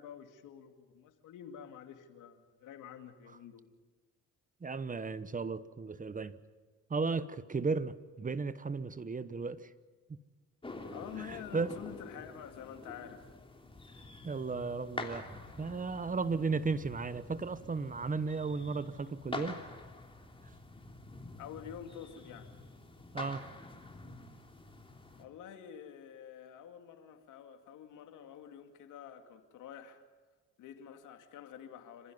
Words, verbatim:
بقى والشغل ومسؤولين بقى، معلش بقى غايب عنك اليومين دول. يا عم ان شاء الله تكون بخير دايما. اه بقى ك- كبرنا بقينا نتحمل مسؤوليات دلوقتي. اه ما هي ف- سنة الحياة بقى زي ما انت عارف. يلا يا رب بقى. يا رب الدنيا تمشي معانا. فاكر اصلا عملنا ايه اول مره دخلت الكليه؟ اول يوم تقصد يعني؟ اه. والله آه، اول مرة في أول, في اول مرة واول يوم كده كنت رايح، لقيت مثلا اشكال غريبة حواليا،